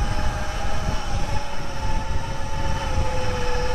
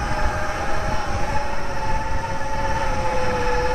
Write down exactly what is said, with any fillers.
(no speech)